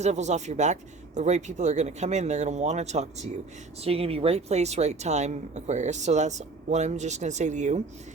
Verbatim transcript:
the devil's off your back. The right people are going to come in. They're going to want to talk to you. So you're going to be right place, right time, Aquarius. So that's what I'm just going to say to you.